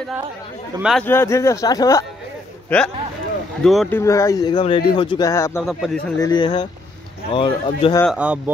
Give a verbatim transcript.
तो मैच जो है धीरे धीरे स्टार्ट होगा। दो टीम जो है एकदम रेडी हो चुका है, अपना अपना पोजीशन ले लिए हैं और अब जो है आप